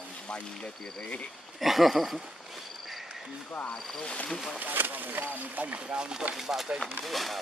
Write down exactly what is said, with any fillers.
bành để tiệt đấy mình có à số mình có ai có người ta mình bành cao mình có ba cây mình biết